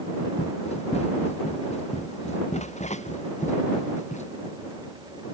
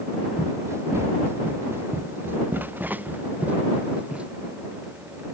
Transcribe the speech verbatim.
(no speech)